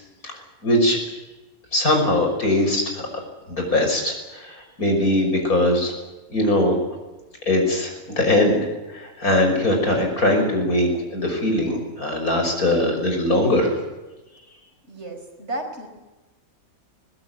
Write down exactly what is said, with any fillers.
which somehow taste uh, the best. Maybe because you know it's the end and you're t- trying to make the feeling uh, last a little longer. Yes, that